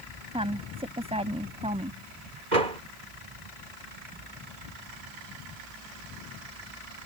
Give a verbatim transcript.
Come, sit beside me, call me.